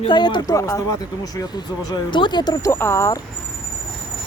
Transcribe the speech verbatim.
Це є тротуар. Вставати, тому що я тут заважаю. Тут є тротуар.